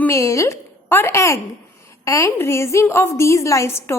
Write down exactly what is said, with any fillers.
milk or egg, and raising of these livestock